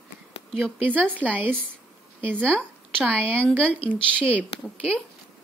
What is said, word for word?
Your pizza slice is a triangle in shape. Okay.